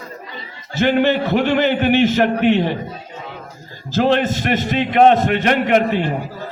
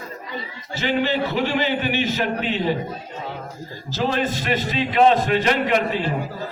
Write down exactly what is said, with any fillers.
जिनमें खुद में इतनी शक्ति है, जो इस सृष्टि का सृजन करती हैं।